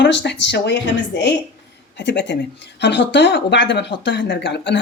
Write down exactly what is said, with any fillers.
تحت الشوايه خمس دقايق هتبقى تمام. هنحطها وبعد ما نحطها هنرجع له. انا